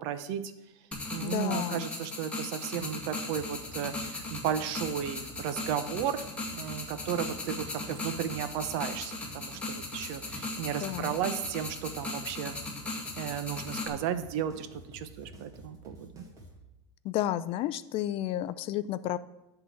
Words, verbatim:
просить. Да. Мне кажется, что это совсем не такой вот большой разговор, которого ты вот как-то внутренне опасаешься, потому что вот еще не разобралась с тем, что там вообще э, нужно сказать, сделать и что ты чувствуешь по этому поводу. Да, знаешь, ты абсолютно прав.